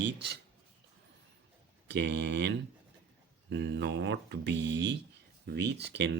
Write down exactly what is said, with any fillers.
which can not be which can